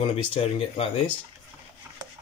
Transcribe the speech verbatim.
You want to be stirring it like this.